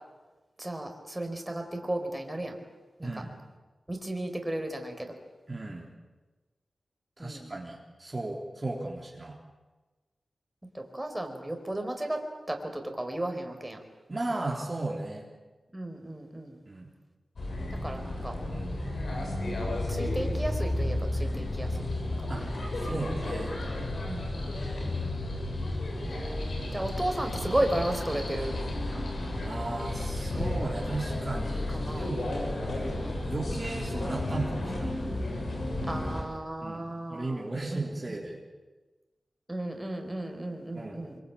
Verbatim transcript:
じゃあそれに従っていこうみたいになるやん。なんか導いてくれるじゃないけど。うん。確かに、そう、そうかもしれない。だってお母さんもよっぽど間違ったこととかを言わへんわけやん。まあそうね。うんうんうん。うん、だからなんかついていきやすいといえばついていきやすい。あ、そうね。じゃあお父さんってすごいバランス取れてる。ああ、そうね、確かに。かな。余計そうなったのかもしれない。ああ。ある意味親父のせいで。うんうんうんうんうんうん。